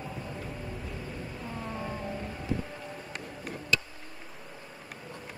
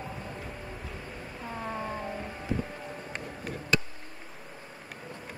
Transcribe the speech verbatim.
(no speech)